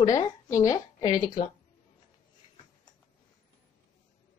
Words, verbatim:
கூட நீங்க எழுதிக்கலாம்.